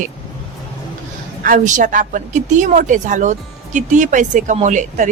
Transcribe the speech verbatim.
आयुष्यात आपण कितीही मोठे झालो, कितीही पैसे कमवले तरी